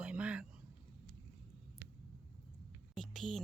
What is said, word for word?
สวยมากอีกที่